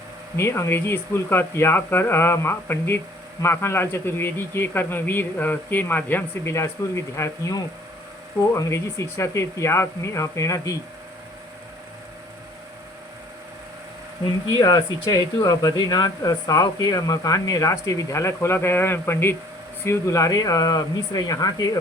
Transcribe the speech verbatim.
में अंग्रेजी स्कूल का त्याग कर पंडित माखनलाल चतुर्वेदी के कर्मवीर के माध्यम से बिलासपुर विद्यार्थियों को अंग्रेजी शिक्षा के त्याग में प्रेरणा दी। उनकी शिक्षा हेतु बद्रीनाथ साव के मकान में राष्ट्रीय विद्यालय खोला गया है। पंडित शिव दुलारे मिश्र यहाँ के